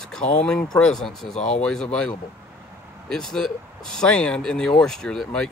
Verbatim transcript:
calming presence is always available. It's the sand in the oyster that makes